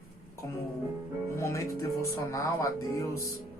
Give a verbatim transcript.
como um momento devocional a Deus,